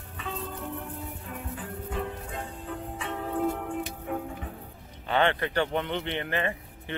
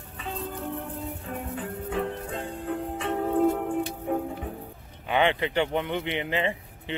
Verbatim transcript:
All right, picked up one movie in there.